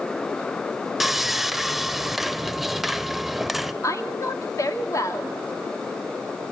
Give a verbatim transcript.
I'm not very well.